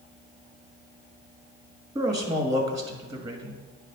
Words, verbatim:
Throw a small locust into the rigging.